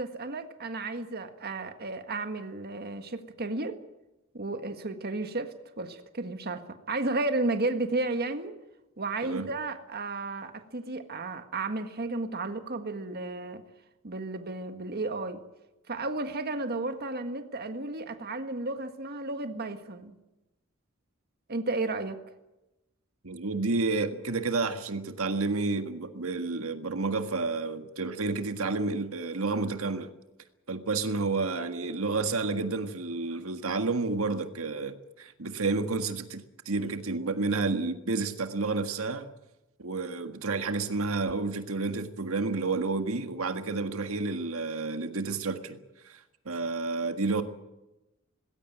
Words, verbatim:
اسالك انا عايزه اعمل شيفت كارير و سوري كارير شيفت ولا شيفت كارير مش عارفه، عايزه اغير المجال بتاعي يعني، وعايزه ابتدي اعمل حاجه متعلقه بال بال بالاي اي. فاول حاجه انا دورت على النت قالوا لي اتعلم لغه اسمها لغه بايثون. انت ايه رايك؟ مظبوط، دي كده كده عشان تتعلمي بالبرمجة فبتحتاجي انك انت تتعلمي لغة متكاملة. فالبايثون هو يعني لغة سهلة جدا في ال- في التعلم، وبرضك آه، بتفهمي كونسبتس كتير انك انت منها البيزكس بتاعت اللغة نفسها، وبتروحي لحاجة اسمها اوبجكت اورينتد بروجرامنج اللي هو الاو بي، وبعد كده بتروحي للداتا ستراكشر. فدي لغة